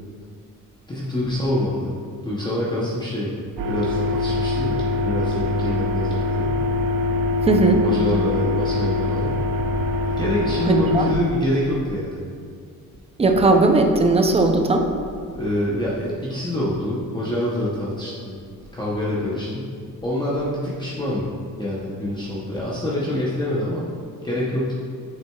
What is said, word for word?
Bir duygusal olmalı. Duygusal kastım şey, biraz atışmış değil mi? Üniversitede giyinmem gerekli. Hocalarla basmayla falan. Gerek şimdi bakıldığım gerek yok yani. Ya kavga mı ettin? Nasıl oldu tam? Ee, yani ikisi de oldu. Hocalarla da tartıştım. Kavgaya da karıştım. Onlardan bir tık pişmanım yani günün sonunda. Ya aslında beni çok etkilemedi ama gerek yoktu.